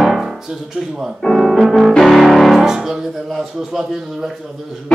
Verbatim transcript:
So it's a tricky one. So you've got to get that last chorus right at the end of the, rect of the